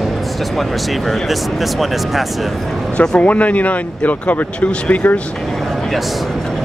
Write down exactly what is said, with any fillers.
It's just one receiver. This this one is passive. So for one ninety-nine, it'll cover two speakers? Yes.